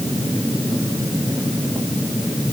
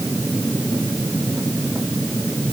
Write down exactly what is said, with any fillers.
(no speech)